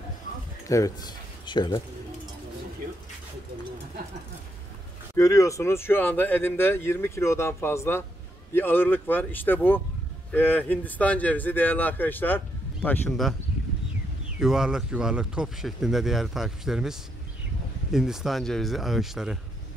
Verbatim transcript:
Evet, şöyle. Görüyorsunuz şu anda elimde yirmi kilodan fazla bir ağırlık var. İşte bu e, Hindistan cevizi değerli arkadaşlar. Başında yuvarlak yuvarlak top şeklinde değerli takipçilerimiz Hindistan cevizi ağaçları.